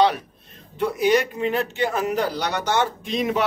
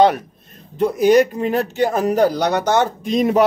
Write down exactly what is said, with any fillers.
जो एक मिनट के अंदर लगातार तीन बार